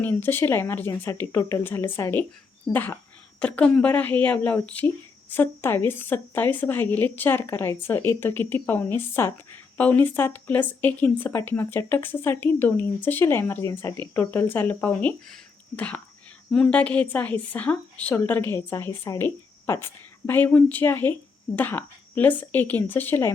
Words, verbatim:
Inch शिलाई मार्जिनसाठी total झालं साडे दहा. तर कंबर आहे या ब्लाऊजची सत्तावीस. सत्तावीस भागिले चार करायचं, येतं किती पावणे सात. पावणे सात प्लस एक इंच पाठीमागच्या टक्ससाठी, दोन इंच शिलाई मार्जिनसाठी, टोटल झालं पावणे दहा. मुंडा घ्यायचा आहे सहा, शोल्डर घ्यायचा आहे साडे पाच. भाई उंची आहे दहा प्लस एक इंच शिलाई